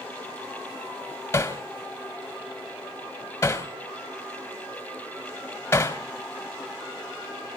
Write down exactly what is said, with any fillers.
(no speech)